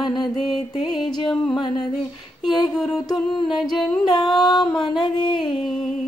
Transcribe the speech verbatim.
మనదే తేజం మనదే ఎగురుతున్న జెండా మనదే.